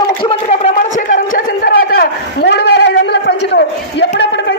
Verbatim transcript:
ముఖ్యమంత్రిగా ప్రమాణ స్వీకారం చేసిన తర్వాత మూడు వేల ఐదు వందలకు పెంచుతూ ఎప్పుడెప్పుడు